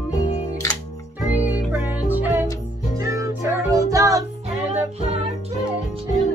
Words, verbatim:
me, three French hens, two turtle doves, and a partridge in